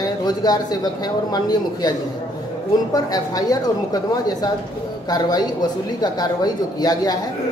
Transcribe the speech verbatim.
रोजगार सेवक हैं और माननीय मुखिया जी हैं, उन पर एफ आई आर और मुकदमा जैसा कार्रवाई, वसूली का कार्रवाई जो किया गया है